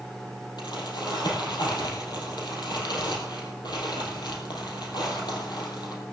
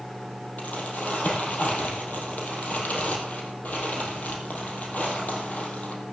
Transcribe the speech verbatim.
(no speech)